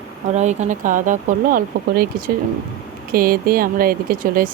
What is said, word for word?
ওরাও এখানে খাওয়া দাওয়া করলো, অল্প করে কিছু খেয়ে দিয়ে আমরা এদিকে চলে এসেছি।